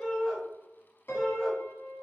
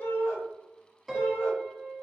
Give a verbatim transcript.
(no speech)